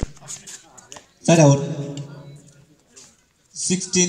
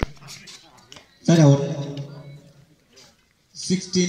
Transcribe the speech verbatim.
Start out. sixteen